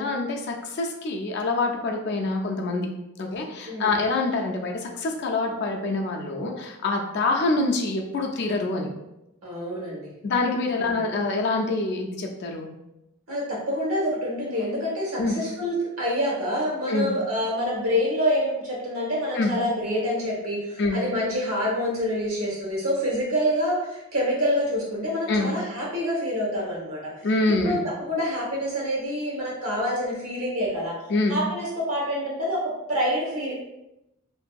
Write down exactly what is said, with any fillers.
ఎలా అంటే సక్సెస్‌కి అలవాటు పడిపోయిన కొంతమంది ఓకే. ఆహ్, హ్మ్. ఎలా అంటారంటే బయట సక్సెస్‌కి అలవాటు పడిపోయిన వాళ్ళు ఆ దాహం నుంచి ఎప్పుడు తీరరు అని. దానికి మీరెలా హ్మ్. ఆహ్, ఎలాంటి ఇది చెప్తారు? ఆ! తప్పకుండా అదొకటుంటుంది. ఎందుకంటే హ్మ్. సక్సెస్‌ఫుల్ అయ్యాక మన హ్మ్. ఆహ్, మన బ్రెయిన్‌లో ఏం చెప్తుందంటే మనం హ్మ్. చాలా గ్రేట్ అని చెప్పి, హ్మ్. అది మంచి హార్మోన్స్ రిలీజ్ చేస్తుంది. సో, ఫిజికల్‌గా, కెమికల్‌గా చూసుకుంటే మనం హ్మ్. చాలా హ్యాపీగా ఫీల్ అవుతామనమాట. ఇప్పుడు హ్మ్. తప్పకుండా హ్యాపీనెస్ అనేది మనకు కావాల్సిన ఫీలింగే కదా! హ్మ్. హ్యాపీనెస్‌తో పాటు ఏంటంటే అదొక ప్రైడ్ ఫీలింగ్